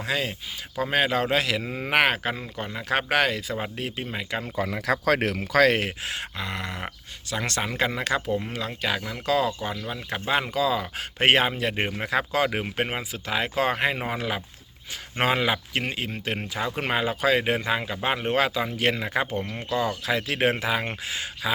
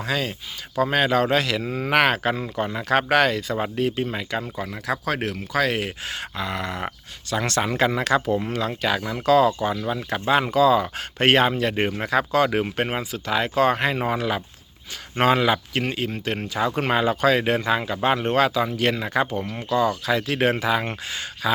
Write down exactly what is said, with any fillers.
ให้พ่อแม่เราได้เห็นหน้ากันก่อนนะครับได้สวัสดีปีใหม่กันก่อนนะครับค่อยดื่มค่อยอ่าสังสรรค์กันนะครับผมหลังจากนั้นก็ก่อนวันกลับบ้านก็พยายามอย่าดื่มนะครับก็ดื่มเป็นวันสุดท้ายก็ให้นอนหลับนอนหลับกินอิ่มตื่นเช้าขึ้นมาเราค่อยเดินทางกลับบ้านหรือว่าตอนเย็นนะครับผมก็ใครที่เดินทาง